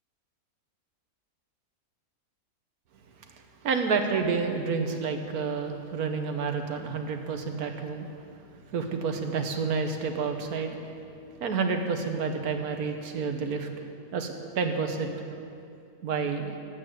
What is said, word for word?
And battery day drains like uh, running a marathon one hundred percent at home, fifty percent as soon as I step outside, and one hundred percent by the time I reach uh, the lift, as ten percent by